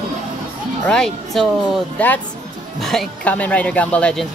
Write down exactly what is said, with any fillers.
Alright, so that's my Kamen Rider Gumball Legends